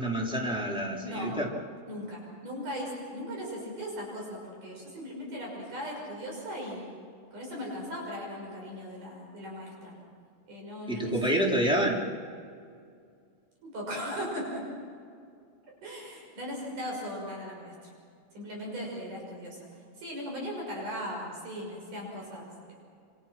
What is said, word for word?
una manzana a la señorita? No, nunca, nunca hice, nunca necesité esas cosas porque yo simplemente era aplicada, estudiosa y con eso me alcanzaba para ganarme el cariño de la, de la maestra. Eh, no, ¿Y no tus compañeros te necesitaba, odiaban? un poco, no necesitaba sobornar a la maestra, simplemente era estudiosa. Sí, mis compañeros me cargaban, sí, me decían cosas